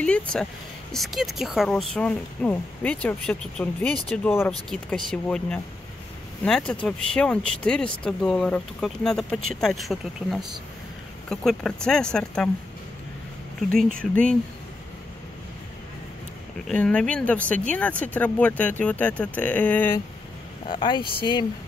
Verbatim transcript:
делиться. И скидки хорошие. Он, ну, видите, вообще тут он двести долларов скидка сегодня. На этот вообще он четыреста долларов. Только тут надо почитать, что тут у нас. Какой процессор там. Тудынь-сюдынь. На Windows одиннадцать работает. И вот этот э, ай семь.